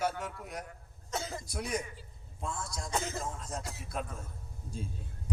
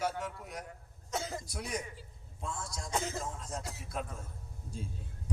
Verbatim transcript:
ताजमहल कोई है सुनिए पांच आदमी इक्यावन हजार का कर दो जी।